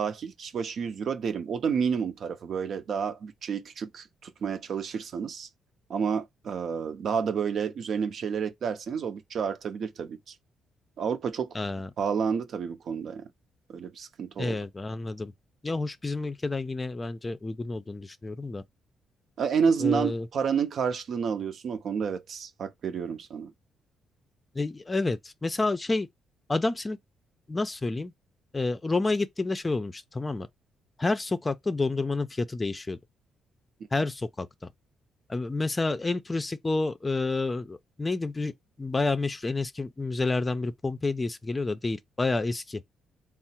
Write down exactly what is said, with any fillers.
dahil kişi başı yüz euro derim. O da minimum tarafı, böyle daha bütçeyi küçük tutmaya çalışırsanız. Ama e, daha da böyle üzerine bir şeyler eklerseniz o bütçe artabilir tabii ki. Avrupa çok Ee, pahalandı tabii bu konuda yani. Öyle bir sıkıntı oldu. evet anladım. Ya hoş bizim ülkeden yine bence uygun olduğunu düşünüyorum da. Ha, en azından Ee, paranın karşılığını alıyorsun. O konuda evet, hak veriyorum sana. e, evet mesela şey adam seni nasıl söyleyeyim? Ee, Roma'ya gittiğimde şey olmuştu, tamam mı? Her sokakta dondurmanın fiyatı değişiyordu. Her sokakta. E, Mesela en turistik o e, neydi? Bir- Bayağı meşhur en eski müzelerden biri Pompei diye isim geliyor da değil. Bayağı eski.